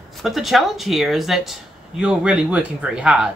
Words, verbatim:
But the challenge here is that you're really working very hard.